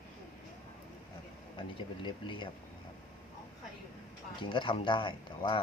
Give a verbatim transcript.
อันนี้จะเป็นเรียบๆนะครับจริงก็ทำได้แต่ว่า